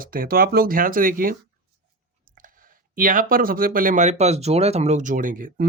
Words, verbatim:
समझते हैं। तो आप लोग ध्यान से देखिए, यहाँ पर सबसे पहले हमारे पास जोड़ है तो हम लोग जोड़ेंगे।